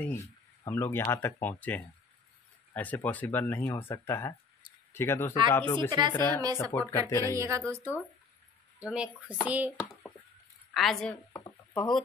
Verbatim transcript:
ही हम लोग यहाँ तक पहुँचे हैं, ऐसे पॉसिबल नहीं हो सकता है। ठीक है दोस्तों, तो आप लोग इसी तरह हमें सपोर्ट करते रहिएगा दोस्तों। जो मैं खुशी आज बहुत